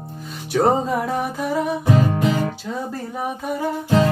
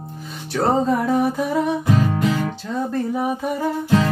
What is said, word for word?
जो गाड़ा थारा छबिला थारा